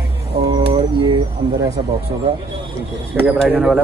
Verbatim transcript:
और ये अंदर ऐसा बॉक्स होगा। ठीक है, इसका क्या प्राइस होने वाला है?